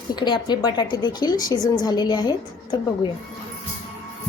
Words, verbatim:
इकडे आपले बटाटे देखील शिजून झालेले आहेत, तर बघूया।